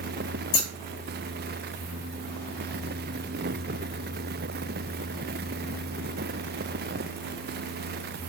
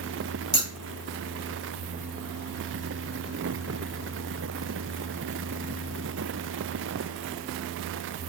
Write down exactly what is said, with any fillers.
(no speech)